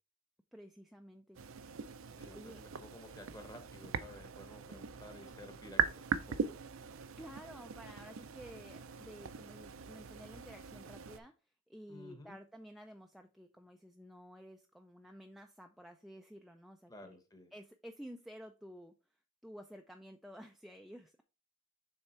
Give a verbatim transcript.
Precisamente. Oye, como, como que actuar rápido, ¿sabes? Podemos preguntar y ser directos. Claro, para ahora sí que de como mantener la interacción rápida y Ujú. dar también a demostrar que, como dices, no eres como una amenaza, por así decirlo, ¿no? O sea, Claro, que sí. es es sincero tu tu acercamiento hacia ellos.